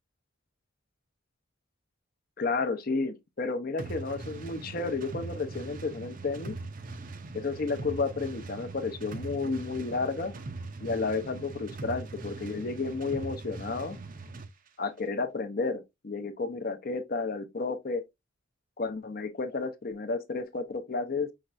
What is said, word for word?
Claro, sí, pero mira que no, eso es muy chévere. Yo cuando recién empecé en el tenis, eso sí, la curva de aprendizaje me pareció muy, muy larga y a la vez algo frustrante, porque yo llegué muy emocionado a querer aprender. Llegué con mi raqueta, al profe. Cuando me di cuenta las primeras tres, cuatro clases,